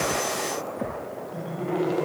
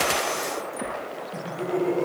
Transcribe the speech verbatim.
(no speech)